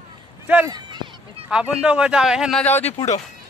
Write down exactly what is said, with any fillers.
चल आपण दोघं जाऊया, ह्यांना जाऊ दे पुढं.